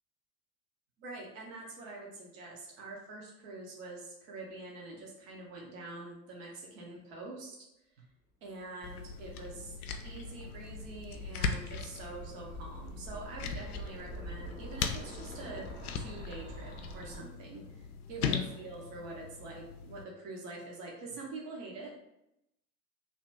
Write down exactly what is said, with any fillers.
Right, and that's what I would suggest. Our first cruise was Caribbean, and it just kind of went down the Mexican coast, and it was easy breezy and just so, so calm. So I would definitely recommend, even if it's just a two-day trip or something, give it a feel for what it's like, what the cruise life is like, because some people hate it.